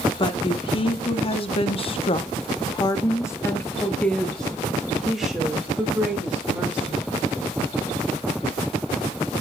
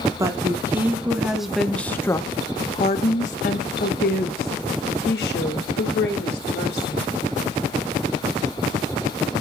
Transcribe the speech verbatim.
But if he who has been struck pardons and forgives, he shows the greatest mercy.